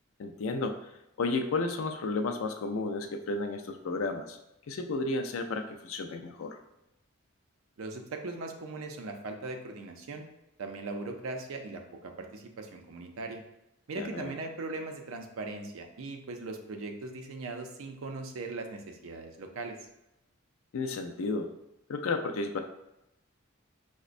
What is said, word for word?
Entiendo. Oye, ¿cuáles son los problemas más comunes que enfrentan estos programas? ¿Qué se podría hacer para que funcionen mejor? Los obstáculos más comunes son la falta de coordinación, también la burocracia y la poca participación comunitaria. Mira Ya que también veo. hay problemas de transparencia y pues los proyectos diseñados sin conocer las necesidades locales. Tiene sentido. Creo que la participación